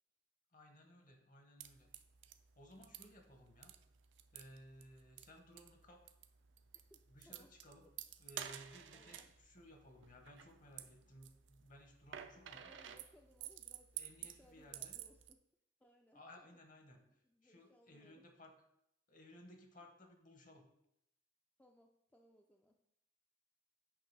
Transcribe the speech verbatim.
Aynen öyle. Aynen öyle. O zaman şöyle yapalım ya. Ee, sen drone'unu kap. Dışarı çıkalım. Ee, birlikte şu yapalım ya. Ben çok merak ettim. Ben hiç drone uçurmadım. Emniyetli bir yerde. Aynen. Aynen aynen. Şu evin önünde park, evin önündeki parkta bir buluşalım. Tamam, tamam o zaman.